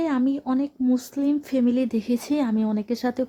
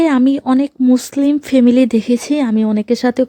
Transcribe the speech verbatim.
আমি অনেক Muslim family দেখেছি, আমি অনেকের সাথে